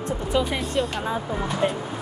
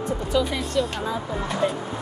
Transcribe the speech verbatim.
ちょっと挑戦しようかなと思って。